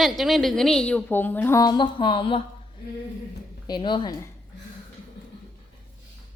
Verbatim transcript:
นั่นจังได้ดึงนี่อยู่ผมมันหอมบ่หอมบ่เห็นบ่หั่นน่ะ